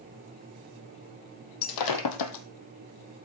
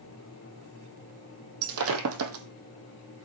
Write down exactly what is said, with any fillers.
(no speech)